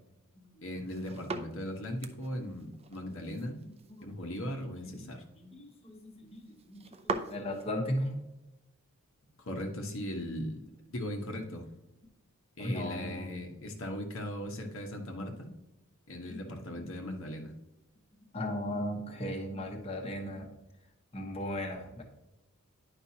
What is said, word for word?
En el departamento del Atlántico, en Magdalena, en Bolívar o en Cesar. El Atlántico. Correcto, sí, el... Digo, incorrecto. Eh, No. la- está ubicado cerca de Santa Marta, en el departamento de Magdalena. Ah, ok, Magdalena. Bueno,